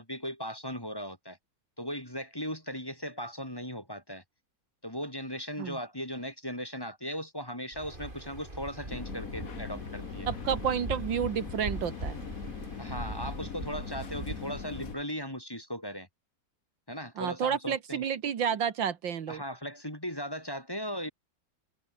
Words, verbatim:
भी कोई pass on हो रहा होता है तो वो एग्जैक्टली उस तरीके से पास ऑन नहीं हो पाता है। तो वो जनरेशन जो आती है, जो नेक्स्ट जनरेशन आती है, उसको हमेशा उसमें कुछ ना कुछ थोड़ा-सा चेंज करके एडॉप्ट करती है। सबका पॉइंट ऑफ व्यू डिफरेंट होता है। हाँ, आप उसको थोड़ा चाहते हो कि थोड़ा-सा लिबरली हम उस चीज़ को करें, है ना? हाँ, थोड़ा-सा थोड़ा हम सोचते हैं फ्लेक्सिबिलिटी ज़्यादा चाहते हैं लोग। हाँ, फ्लेक्सिबिलिटी ज़्यादा चाहते हैं और